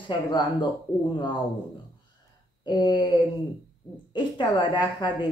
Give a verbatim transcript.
observando uno a uno. Eh, esta baraja de